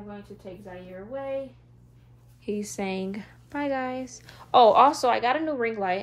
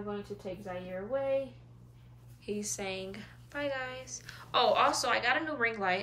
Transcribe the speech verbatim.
I'm going to take Zaire away. He's saying bye, guys. Oh, also, I got a new ring light.